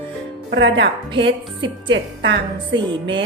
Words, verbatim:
ประดับเพชรสิบเจ็ดตังค์สี่เม็ด